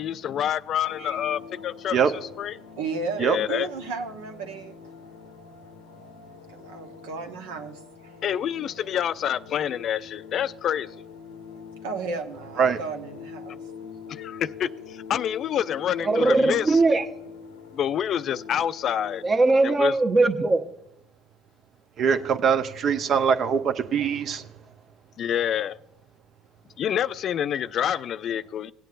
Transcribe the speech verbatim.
You used to ride around in the uh, pickup truck yep. to spray? Yeah. Yep. Yeah, that... I remember that. I would go in the house. Hey, we used to be outside playing in that shit. That's crazy. Oh, hell no. Right. Going in the house. I mean, we wasn't running oh, through the mist, but we was just outside. Oh, no, no, was... Hear it come down the street, sounding like a whole bunch of bees. Yeah. You never seen a nigga driving a vehicle.